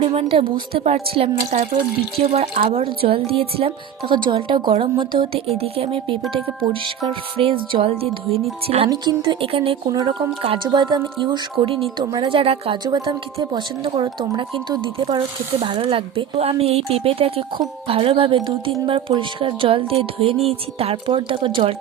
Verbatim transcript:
পরিমাণটা বুঝতে পারছিলাম না। তারপরে দ্বিতীয়বার আবার জল দিয়েছিলাম। তখন জলটা গরম হতে হতে এদিকে আমি পেঁপেটাকে পরিষ্কার ফ্রেশ জল দিয়ে ধুয়ে নিচ্ছিলাম। আমি কিন্তু এখানে কোনো রকম কাজু বাদাম ইউজ করিনি। তোমরা যারা কাজু বাদাম খেতে পছন্দ করো তোমরা কিন্তু দিতে পারো, খেতে ভালো লাগবে। তো আমি এই পেঁপেটাকে খুব ভালোভাবে দু তিনবার পরিষ্কার জল দিয়ে ধুয়ে নিয়েছি। তারপর দেখো জল